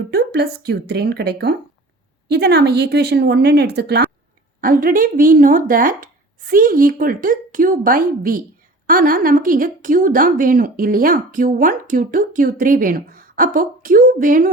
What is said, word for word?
Two plus Q த்ரீன்னு கிடைக்கும். இதை நாம் ஈக்குவேஷன் ஒன்றுன்னு எடுத்துக்கலாம். Already we know that C equal to Q by we. ஆனால் நமக்கு இங்கே கியூ தான் வேணும் இல்லையா? Q one Q two Q three வேணும். அப்போது கியூ வேணும்